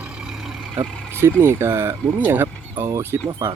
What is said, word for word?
ครับคลิปนี้ก็บ่มีหยังครับเอาคลิปมาฝาก